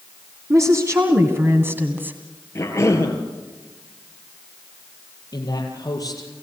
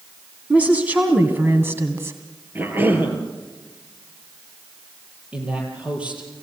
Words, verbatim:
Missus Charlie, for instance. In that host